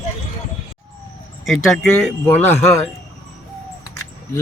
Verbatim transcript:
এটাকে বলা হয়